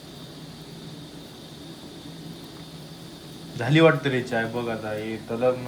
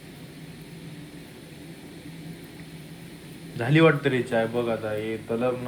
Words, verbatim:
झाली वाटतं रे चाय. बघ आता हे तलब